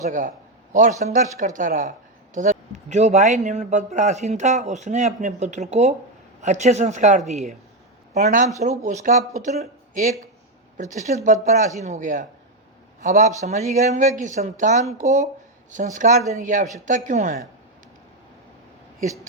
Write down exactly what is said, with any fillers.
सका और संघर्ष करता रहा तथा जो भाई निम्न पद पर आसीन था उसने अपने पुत्र को अच्छे संस्कार दिए। परिणाम स्वरूप उसका पुत्र एक प्रतिष्ठित पद पर आसीन हो गया। अब आप समझ ही गए होंगे कि संतान को संस्कार देने की आवश्यकता क्यों है। इस